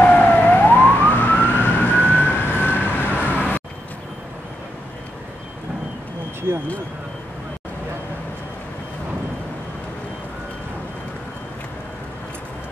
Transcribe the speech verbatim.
Montana.